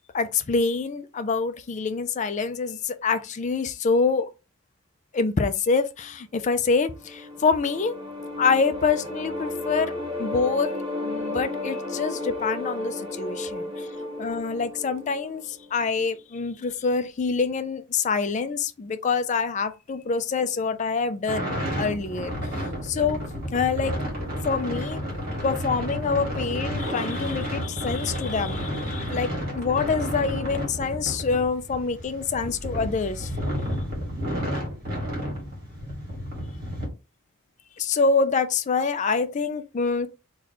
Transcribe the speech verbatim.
explain about healing in silence is actually so impressive. If I say, for me, I personally prefer both, but it just depend on the situation. Uh, like sometimes I mm, prefer healing in silence because I have to process what I have done earlier. So uh, like for me, performing our pain, trying to make it sense to them, like what is the even sense uh, for making sense to others. So that's why I think mm,